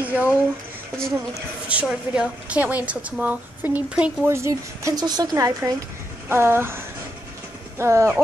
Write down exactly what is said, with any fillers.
Yo, this is gonna be a short video. Can't wait until tomorrow. Freaking Prank Wars, dude. Pencil Silk and Eye prank. Uh, uh.